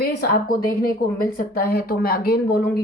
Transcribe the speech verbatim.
Face आपको देखने को मिल सकता है। तो मैं अगेन बोलूँगी